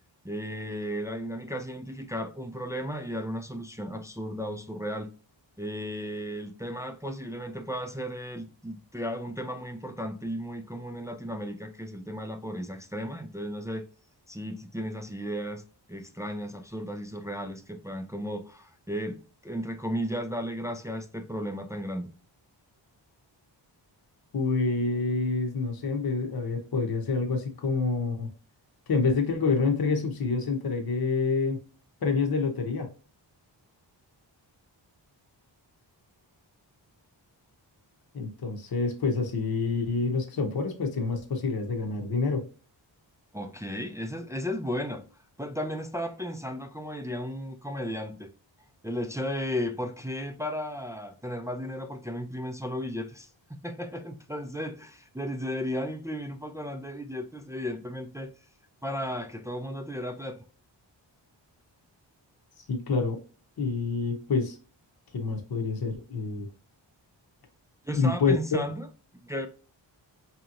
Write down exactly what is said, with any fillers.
Eh, la dinámica es identificar un problema y dar una solución absurda o surreal. Eh, el tema posiblemente pueda ser el- te- un tema muy importante y muy común en Latinoamérica, que es el tema de la pobreza extrema. Entonces, no sé si, si tienes así ideas extrañas, absurdas y surreales que puedan como, eh, entre comillas, darle gracia a este problema tan grande. Pues, no sé, en vez- a ver, podría ser algo así como que en vez de que el gobierno entregue subsidios, entregue premios de lotería. Entonces, pues así los que son pobres, pues tienen más posibilidades de ganar dinero. Ok, ese, es- ese es bueno. Pues también estaba pensando, como diría un comediante, el hecho de por qué para tener más dinero, por qué no imprimen solo billetes. Entonces, de- se deberían imprimir un poco más de billetes, evidentemente, para que todo el mundo tuviera plata. Sí, claro. Y pues, ¿qué más podría ser? Eh, Yo estaba impuestos. pensando que